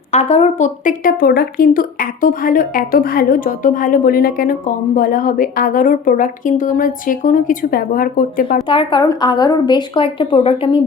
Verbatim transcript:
আগারোর প্রত্যেকটা প্রোডাক্ট কিন্তু এত ভালো এত ভালো, যত ভালো বলি না কেন কম বলা হবে। আগারোর প্রোডাক্ট কিন্তু তোমরা যে কোনো কিছু ব্যবহার করতে পারো, তার কারণ আগারোর বেশ কয়েকটা প্রোডাক্ট আমি